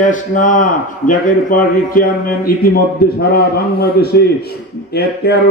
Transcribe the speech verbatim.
জাকের পার্টির চেয়ারম্যান ইতিমধ্যে সারা বাংলাদেশে